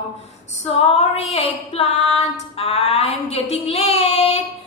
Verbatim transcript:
Sorry, eggplant, I'm getting late.